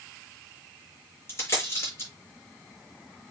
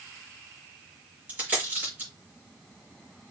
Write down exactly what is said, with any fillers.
(no speech)